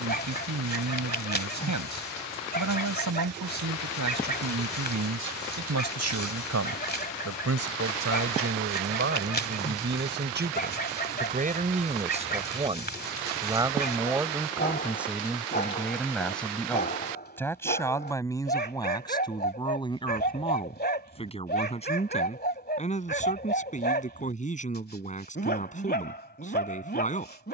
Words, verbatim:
fifty million of years hence, but unless some unforeseen catastrophe intervenes, it must assuredly come. The principal tide-generating bodies will be Venus and Jupiter, the greater nearness of one, rather more than compensating for the greater mass of the other. Attach shot by means of wax to the whirling Earth model, figure one hundred ten, and at a certain speed the cohesion of the wax cannot hold them, so they fly off.